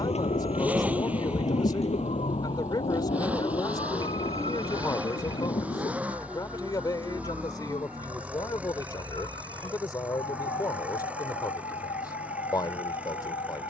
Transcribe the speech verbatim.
Islands rose more nearly to the sea, and the rivers met their last run near to harbors of commerce. The gravity of age and the zeal of youth rivaled each other in the desire to be foremost in the public defense. Finally felt inclined